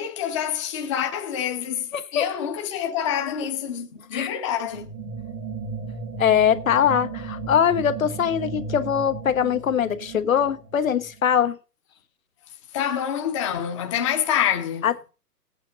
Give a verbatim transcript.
que eu já assisti várias vezes e eu nunca tinha reparado nisso de, de verdade. É, tá lá. Ó, amiga, eu tô saindo aqui que eu vou pegar uma encomenda que chegou. Depois a gente se fala. Tá bom, então. Até mais tarde. Até